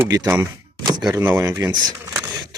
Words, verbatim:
Drugi tam zgarnąłem, więc